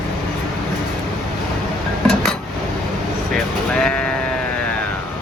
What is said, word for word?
เสร็จแล้ว